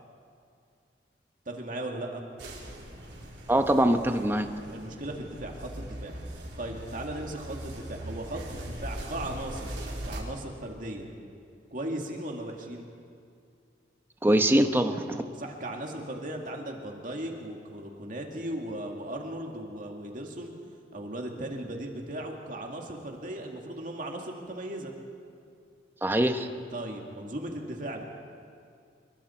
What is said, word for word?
متفق معايا ولا لا؟ اه طبعا متفق معاك. المشكله في الدفاع، خط الدفاع. طيب تعالى نمسك خط الدفاع. هو خط الدفاع كعناصر كعناصر فرديه كويسين ولا وحشين؟ كويسين طبعا. صح، كعناصر فرديه انت عندك فان دايك وكوناتي وارنولد وإيدرسون او الواد الثاني البديل بتاعه، كعناصر فرديه المفروض ان هم عناصر متميزه. صحيح. طيب منظومه الدفاع دي